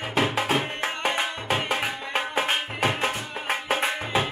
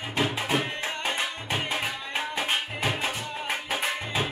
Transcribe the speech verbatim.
(no speech)